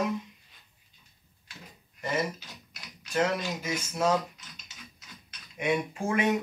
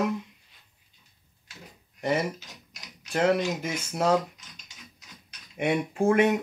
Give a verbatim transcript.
and turning this knob and pulling